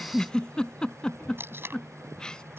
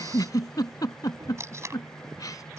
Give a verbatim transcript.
(no speech)